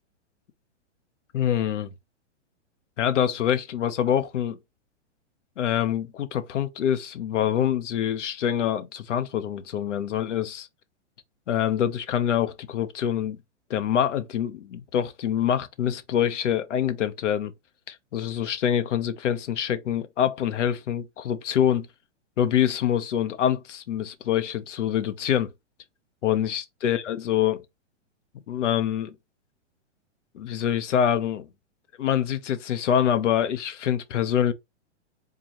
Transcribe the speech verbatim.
Hm. Ja, da hast du recht. Was aber auch ein ähm, guter Punkt ist, warum sie strenger zur Verantwortung gezogen werden sollen, ist, ähm, dadurch kann ja auch die Korruption und der Ma die, doch die Machtmissbräuche eingedämmt werden. Also so strenge Konsequenzen checken ab und helfen, Korruption, Lobbyismus und Amtsmissbräuche zu reduzieren. Und nicht der, also, ähm, wie soll ich sagen, man sieht es jetzt nicht so an, aber ich finde persönlich,